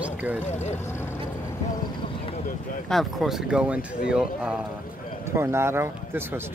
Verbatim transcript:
It's good. And of course we go into the uh, Tornado. This was